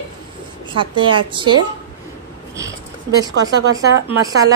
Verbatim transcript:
সাথে আছে বেশ কষা কষা মশলা